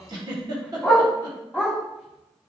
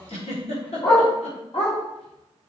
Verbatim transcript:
(no speech)